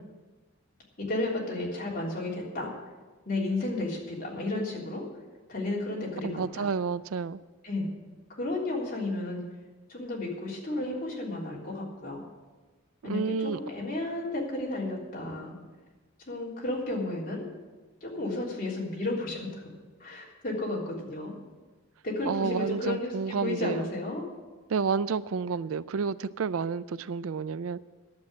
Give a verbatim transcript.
이대로 해봤더니 잘 완성이 됐다. 내 인생 레시피다. 막 이런 식으로 달리는 그런 댓글이 많다. 맞아요, 맞아요. 예. 그런 영상이면은 좀 더 믿고 시도를 해보실 만할 것 같고요. 만약에 음, 좀 애매한 댓글이 달렸다. 좀 그런 경우에는 조금 우선순위에서 밀어보셔도 될 것 같거든요. 댓글 어, 보시면 좀 완전 그런 뉴스들이 보이지 공감돼요. 않으세요? 네, 완전 공감돼요. 그리고 댓글 많은 또 좋은 게 뭐냐면,